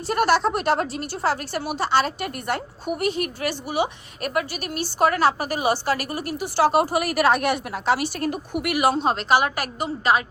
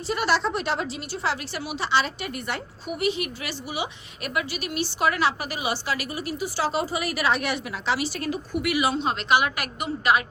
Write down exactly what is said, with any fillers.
যেটা দেখাবো এটা আবার জিমিচু ফ্যাব্রিক্সের মধ্যে আরেকটা ডিজাইন, খুবই হিট ড্রেসগুলো। এবার যদি মিস করেন আপনাদের লস, কারণ এগুলো কিন্তু স্টক আউট হলে ঈদের আগে আসবে না। কামিজটা কিন্তু খুবই লং হবে, কালারটা একদম ডার্ক